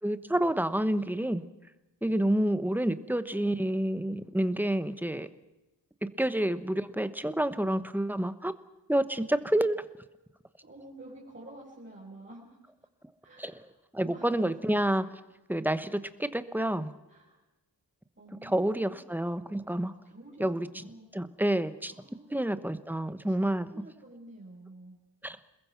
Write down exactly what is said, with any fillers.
그 차로 나가는 길이 이게 너무 오래 느껴지는 게 이제 느껴질 무렵에 친구랑 저랑 둘 다 막 "야 진짜 큰일 났다." 어 여기 걸어왔으면 아마 아니 못 가는 거죠. 그냥 그 날씨도 춥기도 했고요. 또 어. 겨울이었어요. 그니까 막 "야 우리 겨울이었어요? 진짜" 예 "진짜 큰일 날 뻔했다." 정말 어 큰일 날 뻔했네요.